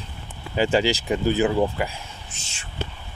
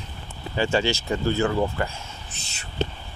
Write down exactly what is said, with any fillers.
Это речка Дудерговка.